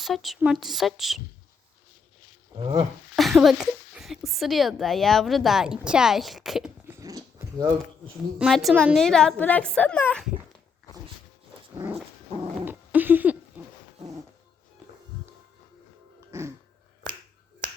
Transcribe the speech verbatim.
Saç, Martı saç. Bakın ısırıyor da yavru da iki aylık. Ya şunu Martın anneyi rahat bıraksana.